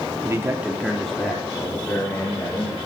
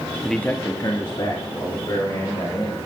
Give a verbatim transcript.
The detective turned his back. Well, the very end, I think.